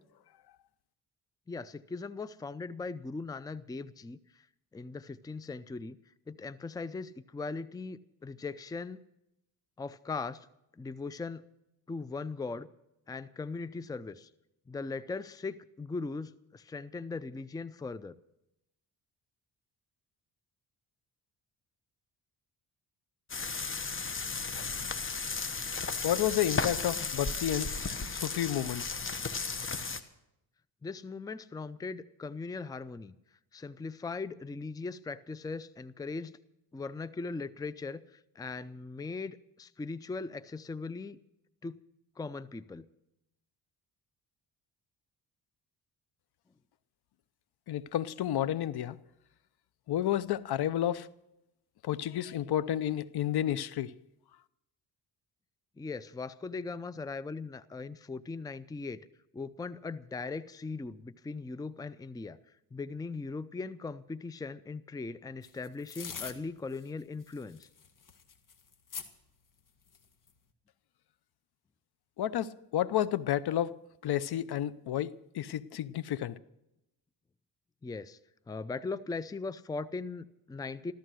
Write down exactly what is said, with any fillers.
Yeah, Sikhism was founded by Guru Nanak Dev Ji in the fifteenth century. It emphasizes equality, rejection of caste, devotion to one God, and community service. The later Sikh gurus strengthened the religion further. What was the impact of Bhakti and Sufi movements? These movements prompted communal harmony, simplified religious practices, encouraged vernacular literature, and made spiritual accessibly to common people. When it comes to modern India, why was the arrival of Portuguese important in Indian history? Yes, Vasco da Gama's arrival in, uh, in fourteen ninety-eight opened a direct sea route between Europe and India, beginning European competition in trade and establishing early colonial influence. What, has, what was the Battle of Plassey and why is it significant? Yes, uh, Battle of Plassey was fought in nineteen